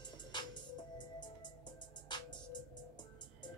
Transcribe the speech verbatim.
(no speech)